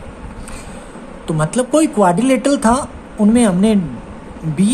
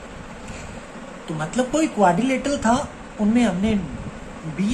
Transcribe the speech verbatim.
तो मतलब कोई क्वाड्रिलेटरल था, उनमें हमने बी